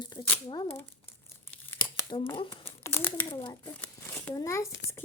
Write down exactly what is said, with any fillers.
спрацювало, тому будемо рвати. І у нас